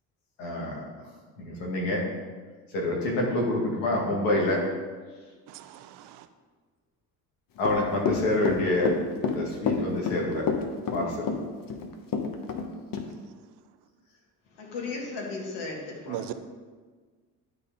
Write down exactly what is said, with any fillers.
நீங்கள் சொன்னீங்க. சரி, ஒரு சின்ன குழு கொடுக்கட்டுமா? மும்பையில் அவனுக்கு வந்து சேர வேண்டிய இந்த ஸ்வீட் வந்து சேரல, பார்சல். கொரியர் சர்வீஸ் எடுத்து